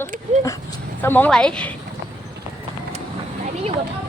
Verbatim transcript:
สมองไหลไหลไม่หยุด